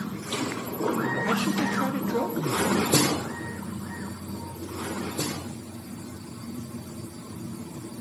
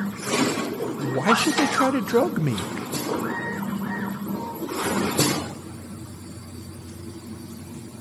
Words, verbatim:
Why should they try to drug me?